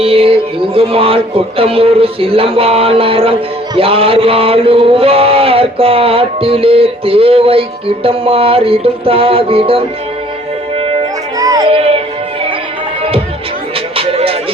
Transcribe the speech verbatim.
இங்குமால் குட்டமூர் சிலம்பானரம் யார் வாழுவார் காட்டிலே தேவை கிடம் மாறிடும் தாவிடம்